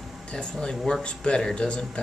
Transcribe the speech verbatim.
Definitely works better, doesn't